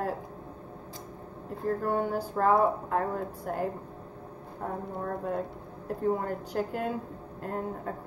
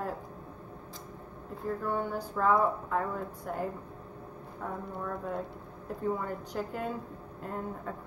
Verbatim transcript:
If you're going this route, I would say um, more of a, if you wanted chicken and a